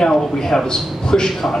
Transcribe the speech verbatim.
Now what we have is push contact.